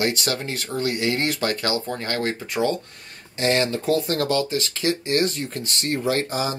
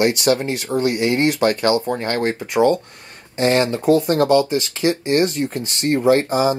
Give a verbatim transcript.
late seventies, early eighties by California Highway Patrol. And the cool thing about this kit is you can see right on